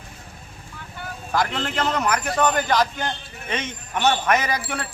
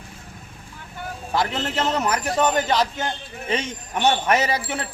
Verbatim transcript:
তার জন্য কি আমাকে মার খেতে হবে যে আজকে এই আমার ভাইয়ের একজনের